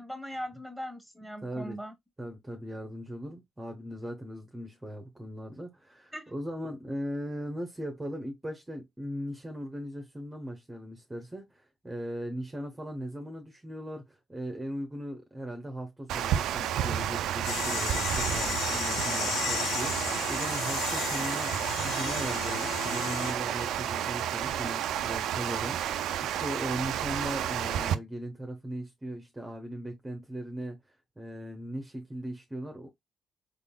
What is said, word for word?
Bana yardım eder misin ya bu Tabii, konuda? tabii tabii yardımcı olurum. Abin de zaten hızlıymış bayağı bu konularda. O zaman eee, nasıl yapalım? İlk başta nişan organizasyonundan başlayalım istersen. Eee nişanı falan ne zamana düşünüyorlar? Eee, en uygunu herhalde hafta sonuydu. Çünkü gelecek gecesi de var. Hafta sonu nişan olması gerekiyor. O zaman hafta sonuna bir gün ayarlayalım. Gelinle ve yaklaşıktan sonra günü biraz kalalım. İşte e, nişanda e, gelin tarafı ne istiyor? İşte abinin beklentilerine e, ne şekilde işliyorlar?